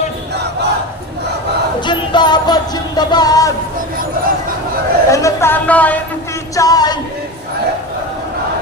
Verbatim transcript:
জিন্দাবাদ জিন্দাবাদ নেতা নয় নীতি চাই।